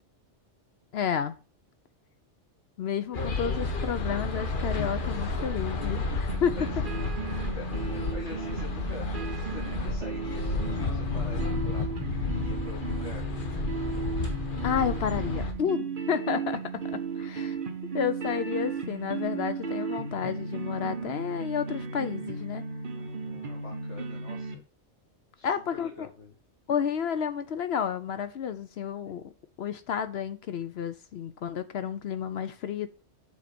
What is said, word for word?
É, mesmo com todos os problemas, eu acho carioca muito feliz, viu? Mas assim, você nunca, você nunca sairia se você pararia no buraco e ir para outro lugar? Ah, eu pararia. Eu sairia sim. Na verdade, eu tenho vontade de morar até em outros países, né? Hum, bacana, nossa. É, porque Super legal, velho. o Rio, ele é muito legal, é maravilhoso, assim, o, o estado é incrível, assim, quando eu quero um clima mais frio,